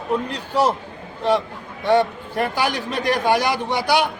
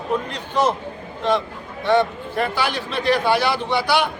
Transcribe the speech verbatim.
उन्नीस सौ सैतालीस में देश आज़ाद हुआ था।